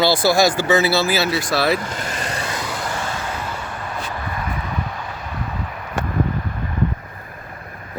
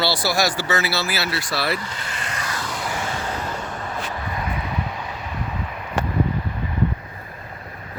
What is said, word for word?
It also has the burning on the underside.